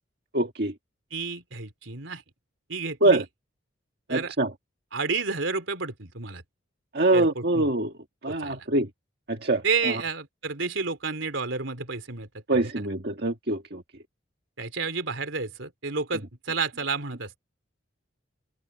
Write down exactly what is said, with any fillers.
Okay. ती घ्यायची नाही. ती घेतली, बरं. तर अच्छा. अडीच हजार रुपये पडतील तुम्हाला हो, एअरपोर्टहून हो. पोहोचायला. बापरे! अच्छा. ते हां. अ, परदेशी लोकांनी डॉलरमध्ये पैसे मिळतात त्यांनी पैसे करायचं. मिळतात. Okay, okay, okay. त्याच्याऐवजी बाहेर जायचं. ते लोकं हं. चला, चला म्हणत असतात.